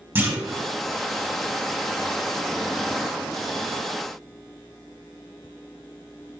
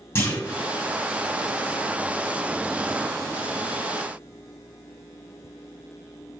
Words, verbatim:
(no speech)